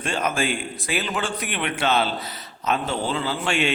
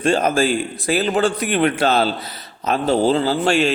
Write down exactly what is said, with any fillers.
அதை செயல்படுத்திவிட்டால் அந்த ஒரு நன்மையை